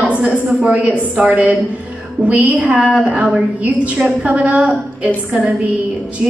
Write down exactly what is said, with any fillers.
Announcements before we get started. We have our youth trip coming up. It's gonna be June